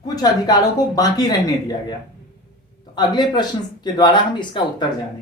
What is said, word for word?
कुछ अधिकारों को बाकी रहने दिया गया। तो अगले प्रश्न के द्वारा हम इसका उत्तर जानें।